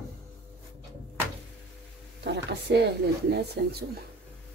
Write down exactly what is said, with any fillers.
طريقه ساهله البنات هانتوما.